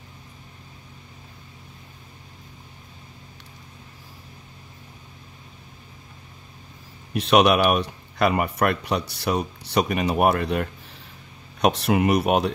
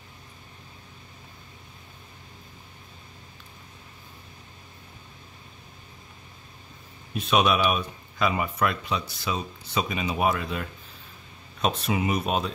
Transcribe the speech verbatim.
You saw that I was had my frag plug soak, soaking in the water there. Helps remove all the